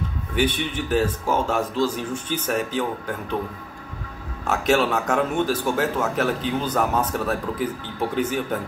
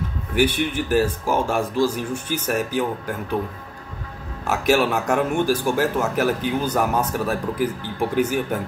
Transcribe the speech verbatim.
Vestido de dez, qual das duas injustiças é pior? Perguntou. Aquela na cara nua, descoberto, ou aquela que usa a máscara da hipocrisia? Perguntou.